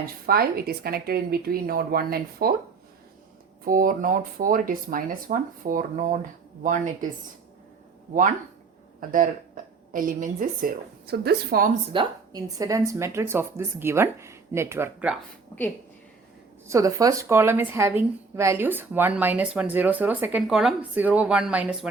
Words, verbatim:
five, it is connected in between node one and four. For node four, it is minus one. For node one, it is one. Other elements is zero. So this forms the incidence matrix of this given network graph. Okay. So the first column is having values one, minus one, zero, zero. Second column zero, one, minus one.